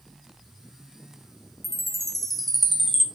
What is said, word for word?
(no speech)